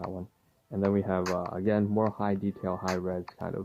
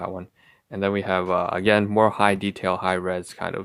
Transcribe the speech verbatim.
that one. And then we have uh, again more high detail, high res kind of